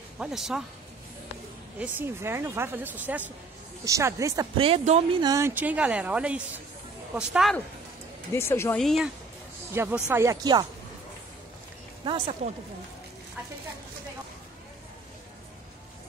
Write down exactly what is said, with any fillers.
Olha só. Esse inverno vai fazer sucesso. O xadrez está predominante, hein, galera? Olha isso. Gostaram? Dê seu joinha. Já vou sair aqui, ó. Dá essa ponta pra mim.